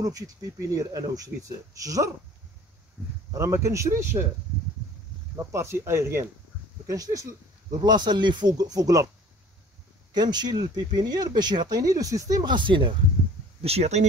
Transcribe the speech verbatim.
مشيت لبيبينير انا وشريت شجر، راه ما كنشريش لابارتي ايغيان، ما كنشريش البلاصه اللي فوق فوق الارض، كنمشي للبيبينير باش يعطيني لو سيستيم غاسينير، باش يعطيني